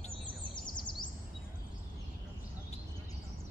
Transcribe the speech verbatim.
(no speech)